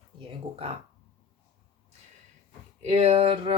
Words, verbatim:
jeigu ką. Ir